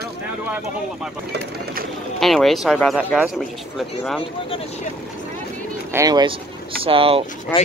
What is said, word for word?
Now do I have a hole in my butt? Anyway, sorry about that, guys. Let me just flip you around. Anyways, so right